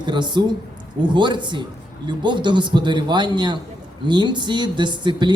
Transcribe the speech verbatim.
Красу, угорці, любов до господарювання, німці, дисципліну.